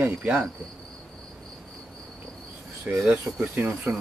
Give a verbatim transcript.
di piante. Se adesso questi non sono